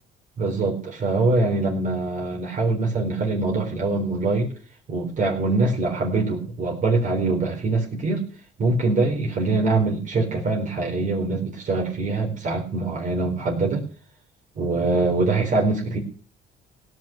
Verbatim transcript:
بالظبط. فهو يعني لما نحاول مثلا نخلي الموضوع في الأول أونلاين وبتاع، والناس لو حبته وأقبلت عليه وبقى في ناس كتير، ممكن ده يخلينا نعمل شركة فعلا حقيقية والناس بتشتغل فيها بساعات معينة ومحددة، و... وده هيساعد ناس كتير.